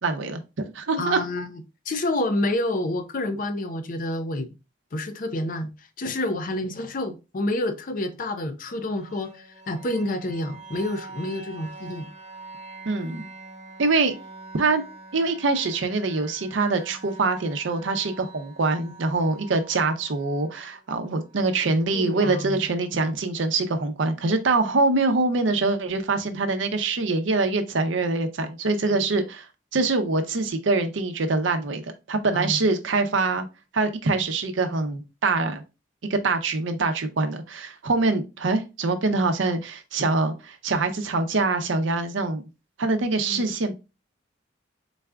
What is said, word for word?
烂尾了。啊，其实我没有，我个人观点，我觉得尾不是特别烂，就是我还能接受，我没有特别大的触动说，哎，不应该这样，没有没有这种触动。嗯，因为他因为一开始《权力的游戏》它的出发点的时候，它是一个宏观，然后一个家族啊，我那个权力为了这个权力讲竞争是一个宏观，可是到后面后面的时候，你就发现他的那个视野越来越窄，越来越窄，所以这个是这是我自己个人定义觉得烂尾的。他本来啊，是开发，他一开始是一个很大一个大局面、大局观的，后面哎，怎么变得好像小小孩子吵架、小家这种，他的那个视线